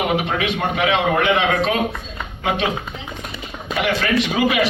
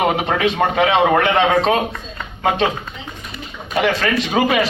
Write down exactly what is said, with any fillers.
ಒಂದು ಪ್ರೊಡ್ಯೂಸ್ ಮಾಡ್ತಾರೆ, ಅವ್ರು ಒಳ್ಳೇದಾಗಬೇಕು. ಮತ್ತು ಅದೇ ಫ್ರೆಂಡ್ಸ್ ಗ್ರೂಪ್